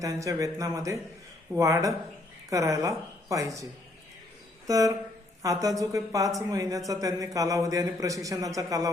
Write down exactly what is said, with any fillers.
त्यांच्या वेतनामध्ये वाढ करायला पाहिजे। तर आता जो काही पाच महिन्याचा त्यांनी कालावधी आणि प्रशिक्षणाचा कालावधी